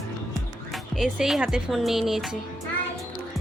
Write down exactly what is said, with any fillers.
এসেই হাতে ফোন নিয়ে নিয়েছে।